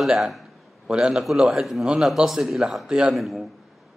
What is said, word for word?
ولأن كل واحد منهن تصل إلى حقها منه.